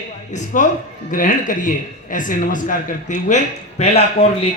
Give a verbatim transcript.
इसको ग्रहण करिए। ऐसे नमस्कार करते हुए पहला कौर ले